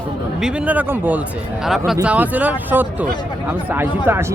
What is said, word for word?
বিভিন্ন রকম বলছে, আর আপনার চাওয়া ছিল সত্তর, আমি চাইছি তো আশি।